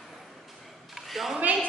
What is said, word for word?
Don't make